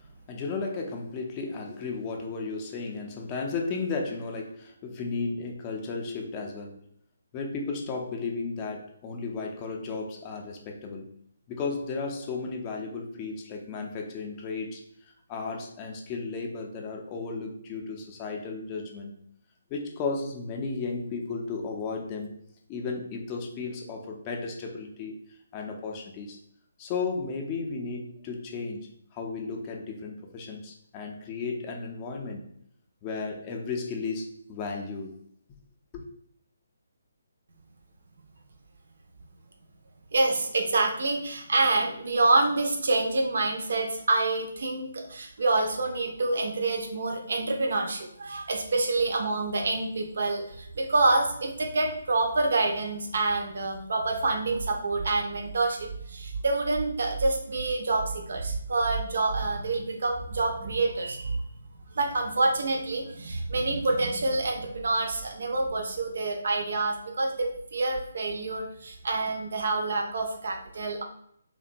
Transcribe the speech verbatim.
And you know, like I completely agree with whatever you're saying. And sometimes I think that, you know, like we need a cultural shift as well, where people stop believing that only white collar jobs are respectable. Because there are so many valuable fields like manufacturing, trades, arts, and skilled labor that are overlooked due to societal judgment, which causes many young people to avoid them, even if those fields offer better stability and opportunities. So maybe we need to change how we look at different professions and create an environment where every skill is valued. Yes, exactly. And beyond this changing mindsets, I think we also need to encourage more entrepreneurship, especially among the young people. Because if they get proper guidance and uh, proper funding support and mentorship, they wouldn't uh, just be job seekers, but job, uh, they will become job creators. But unfortunately, many potential entrepreneurs never pursue their ideas because they fear failure and they have lack of capital